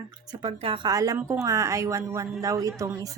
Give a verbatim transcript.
Sa pagkakaalam ko nga ay one one daw itong isa.